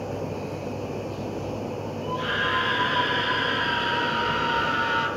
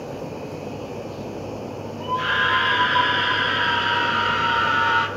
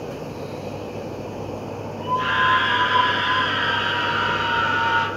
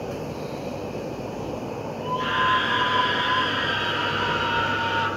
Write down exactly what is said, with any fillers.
(no speech)